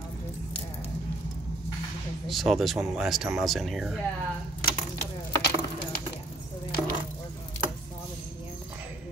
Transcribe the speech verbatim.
Saw this one last time I was in here. Yeah.